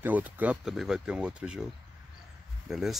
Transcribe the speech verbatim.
Tem outro campo, também vai ter um outro jogo. Beleza?